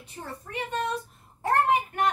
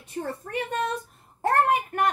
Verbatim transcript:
two or three of those, or I might not